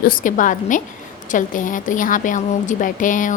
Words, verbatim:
उसके बाद में चलते हैं। तो यहाँ पे हम जी बैठे हैं।